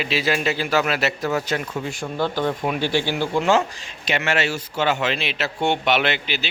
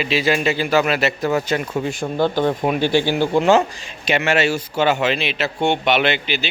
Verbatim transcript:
ডিজাইনটা কিন্তু আপনারা দেখতে পাচ্ছেন খুবই সুন্দর, তবে ফোনটিতে কিন্তু কোনো ক্যামেরা ইউজ করা হয়নি, এটা খুব ভালো একটি দিক।